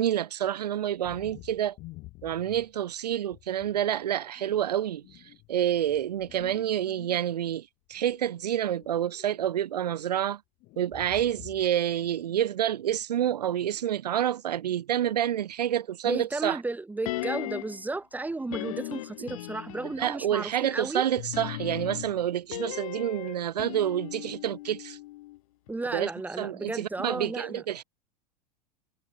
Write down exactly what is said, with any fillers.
جميلة بصراحة إن هم يبقوا عاملين كده وعاملين التوصيل والكلام ده. لا لا، حلوة قوي. إيه ان كمان ي- يعني بي- الحتت دي لما يبقى ويب سايت او بيبقى مزرعة ويبقى عايز ي- ي- يفضل اسمه او اسمه يتعرف، بيهتم بقى ان الحاجة توصل لك بيهتم صح. بال- بالجودة بالظبط. أيوة، هم جودتهم خطيرة بصراحة برغم إن هم لا، مش والحاجة معروفين توصل قوي. لك صح، يعني مثلا ما يقولكيش مثلا دي من فخد ويديكي حتة من الكتف. لا تبقاش لا لا لا، صح. انت بجد فاهمة اه لا بيجيب لا. لك